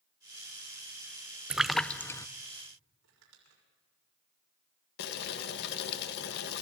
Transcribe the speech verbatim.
(no speech)